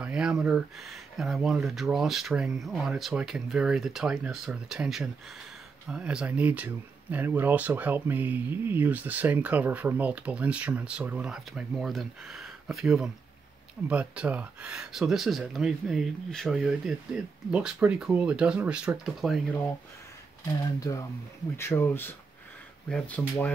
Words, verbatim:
diameter, and I wanted a drawstring on it so I can vary the tightness or the tension uh, as I need to. And it would also help me use the same cover for multiple instruments, so I don't have to make more than a few of them. But uh, so this is it. Let me, let me show you. It, it, it looks pretty cool. It doesn't restrict the playing at all. And um, we chose, we had some wild